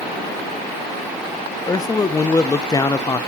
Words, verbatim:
Ursula Winwood looked down upon